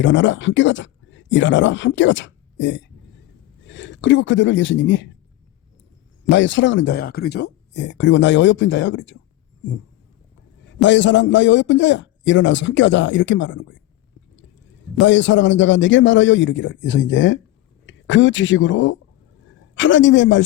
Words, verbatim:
일어나라 함께 가자. 일어나라 함께 가자. 예. 그리고 그들을 예수님이 나의 사랑하는 자야 그러죠. 예. 그리고 나의 어여쁜 자야 그러죠. 음. 나의 사랑 나의 어여쁜 자야 일어나서 함께 하자 이렇게 말하는 거예요. 나의 사랑하는 자가 내게 말하여 이르기를. 그래서 이제 그 지식으로 하나님의 말씀